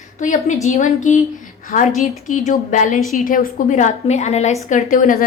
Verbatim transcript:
तो ये अपने जीवन की हार जीत की जो बैलेंस शीट है उसको भी रात में एनालाइज करते हुए नजर